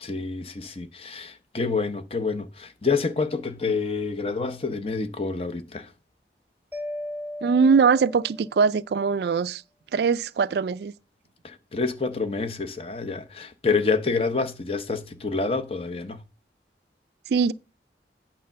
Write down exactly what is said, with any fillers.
Sí, sí, sí. Qué bueno, qué bueno. Ya sé cuánto que te graduaste de médico, Laurita. Mm, No, hace poquitico, hace como unos tres, cuatro meses. Tres, cuatro meses, ah, ya. Pero ya te graduaste, ya estás titulada o todavía no. Sí,